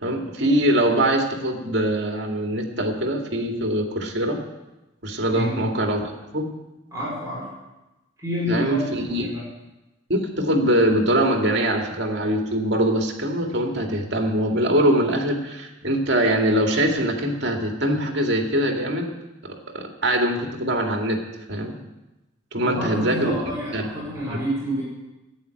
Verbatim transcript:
تمام. في لو بقى عايز تاخد آه، على النت او كده، في كورسيرا. كورسيرا ده مم. موقع لو تعرفه. عارف عارف. في يوديمي تمام. في برضه تقريبا. ممكن تاخد ب- بطريقه مجانيه على فكره من على اليوتيوب برضه، بس الكلام ده لو انت هتهتم. هو بالاول ومن الاخر انت يعني لو شايف انك انت هتهتم بحاجه زي كده جامد، آه، عادي ممكن تاخدها من على النت، فاهم؟ طول ما انت والله هتذاكر بفكر اه يعني وكده. اخد من على اليوتيوب.